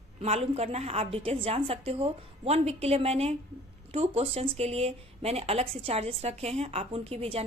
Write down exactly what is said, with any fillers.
मालूम करना है, आप डिटेल्स जान सकते हो। वन वीक के लिए मैंने टू क्वेश्चंस के लिए मैंने अलग से चार्जेस रखे हैं, आप उनकी भी जान